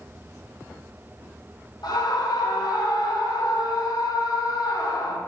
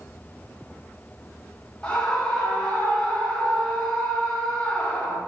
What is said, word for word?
(no speech)